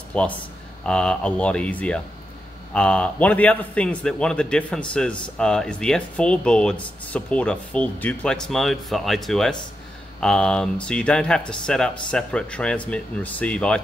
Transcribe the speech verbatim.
plus uh, a lot easier. Uh, one of the other things that one of the differences uh, is the F four boards support a full duplex mode for I two S. Um, so you don't have to set up separate transmit and receive I